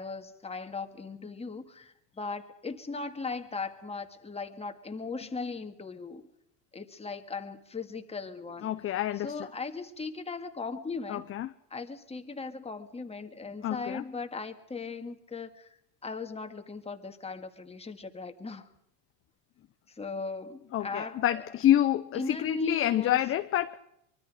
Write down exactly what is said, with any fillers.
was kind of into you, but it's not like that much, like not emotionally into you. It's like a physical one. Okay, I So understand. I just take it as a compliment. Okay, I just take it as a compliment okay, inside, but I think uh, I was not looking for this kind of relationship right now. So okay. at But you secretly initially it enjoyed was it, but